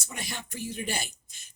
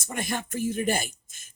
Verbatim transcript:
That's what I have for you today.